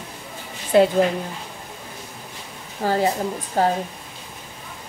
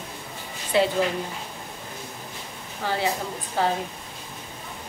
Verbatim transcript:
saya jualnya. Nah, lihat lembut sekali.